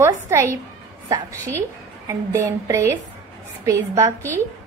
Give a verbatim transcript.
First type Sakshi and then press spacebar key